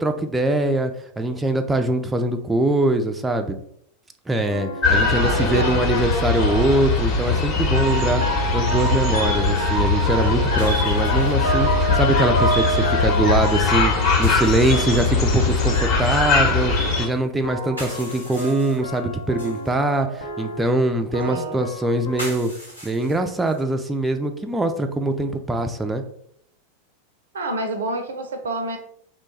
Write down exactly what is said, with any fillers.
troca ideia, a gente ainda tá junto fazendo coisa, sabe? É, a gente ainda se vê num aniversário ou outro, então é sempre bom lembrar das boas memórias, assim, a gente era muito próximo, mas mesmo assim, sabe aquela pessoa que você fica do lado, assim, no silêncio, já fica um pouco desconfortável, você já não tem mais tanto assunto em comum, não sabe o que perguntar, então tem umas situações meio, meio engraçadas, assim mesmo, que mostra como o tempo passa, né? Ah, mas o bom é que você pelo menos